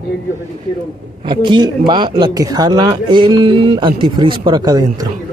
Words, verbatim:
Aquí va la que jala el antifreeze para acá adentro.